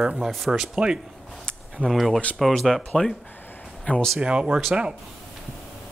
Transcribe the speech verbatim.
my first plate. And then we will expose that plate and we'll see how it works out.